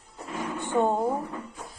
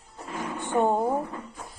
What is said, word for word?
So